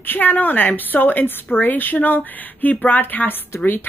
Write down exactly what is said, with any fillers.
channel and I'm so inspirational. He broadcasts three